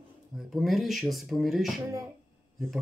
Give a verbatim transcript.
Pomiriš, jaz si pomiriš. Ne.